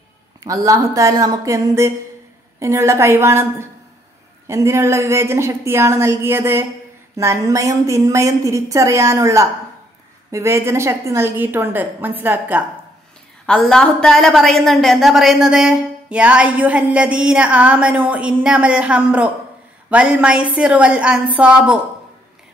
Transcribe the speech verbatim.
അല്ലാഹു തആല നമുക്ക് എന്ത് ഇതിനുള്ള കഴിവാണ്, എന്തിനുള്ള വിവേചന ശക്തിയാണ് നൽകിയത്? നന്മയും തിന്മയും തിരിച്ചറിയാനുള്ള വിവേചന ശക്തി നൽകിയിട്ടുണ്ട്. മനസ്സിലാക്കുക. അല്ലാഹു തആല പറയുന്നുണ്ട്, എന്താ പറയുന്നത്? യാ അയ്യുഹല്ലദീന ആമനു ഇന്നമൽ ഹംറു വൽ മൈസിറു വൽ അൻസാബു